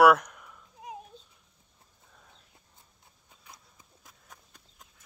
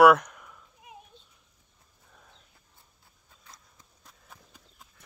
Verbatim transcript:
over.